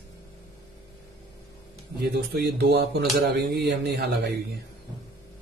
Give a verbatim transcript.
ये दोस्तों ये दो आपको नजर आ गई, ये हमने यहाँ लगाई हुई है।